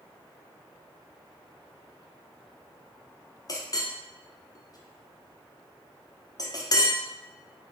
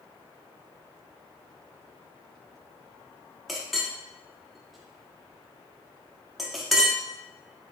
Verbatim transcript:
(no speech)